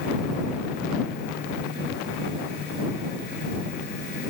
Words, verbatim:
(no speech)